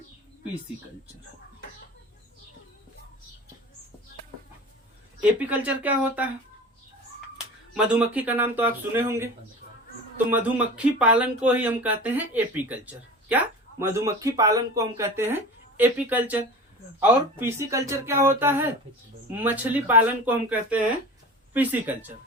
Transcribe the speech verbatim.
Pisciculture. Apiculture क्या होता है? मधुमक्खी का नाम तो आप सुने होंगे, तो मधुमक्खी पालन को ही हम कहते हैं एपीकल्चर। क्या? मधुमक्खी पालन को हम कहते हैं एपीकल्चर। और पीसीकल्चर क्या होता है? मछली पालन को हम कहते हैं पीसीकल्चर।